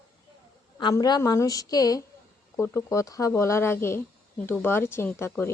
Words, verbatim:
আমরা মানুষকে কটু কথা বলার আগে দুবার চিন্তা করি।